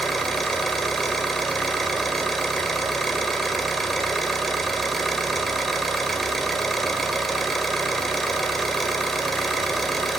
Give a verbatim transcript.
(no speech)